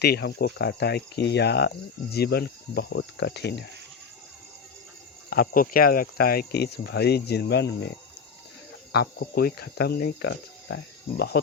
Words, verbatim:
व्यक्ति हमको कहता है कि यार जीवन बहुत कठिन है, आपको क्या लगता है कि इस भरी जीवन में आपको कोई ख़त्म नहीं कर सकता है? बहुत